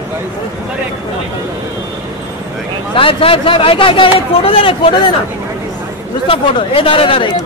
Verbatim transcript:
साहेब साहेब साहेब ऐका ऐका एक फोटो दे ना फोटो दे ना नुसता फोटो ए दारे दारे